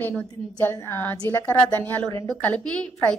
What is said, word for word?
నేను జీలకర్ర ధనియాలు రెండు కలిపి ఫ్రై